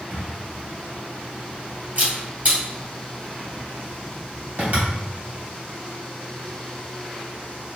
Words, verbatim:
(no speech)